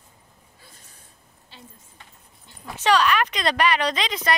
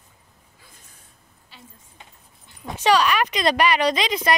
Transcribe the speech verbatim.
So after the battle, they decided